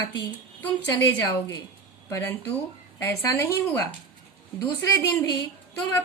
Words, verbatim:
तुम चले जाओगे, परंतु ऐसा नहीं हुआ। दूसरे दिन भी तुम